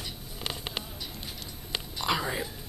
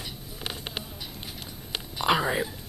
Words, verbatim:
Alright.